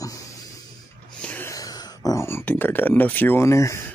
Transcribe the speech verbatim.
I don't think I got enough fuel in there.